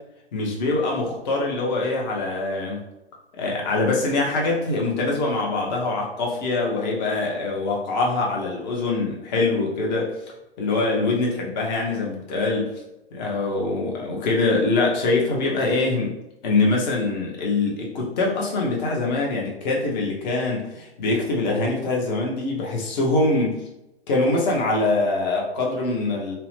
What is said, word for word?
مش بيبقى مختار اللي هو ايه على آه، على بس ان هي حاجات متناسبه مع بعضها وعلى القافيه، وهيبقى آه، وقعها على الاذن حلو كده، اللي هو الودن تحبها يعني زي ما بتقال. آه، و- وكده لا، شايفها بيبقى ايه، ان مثلا ال- الكتاب اصلا بتاع زمان، يعني الكاتب اللي كان بيكتب الاغاني بتاعت زمان دي، بحسهم كانوا مثلا على قدر من